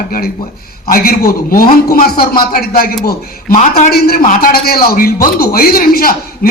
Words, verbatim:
ಆಗಿರ್ಬೋದು, ಮೋಹನ್ ಕುಮಾರ್ ಸರ್ ಮಾತಾಡಿದ್ದಾಗಿರ್ಬೋದು, ಮಾತಾಡಿ ಅಂದ್ರೆ ಮಾತಾಡೋದೇ ಇಲ್ಲ. ಅವ್ರು ಇಲ್ಲಿ ಬಂದು ಐದು ನಿಮಿಷ